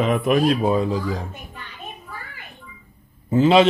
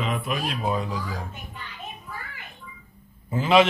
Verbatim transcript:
Togli Boilo, diavolo. No,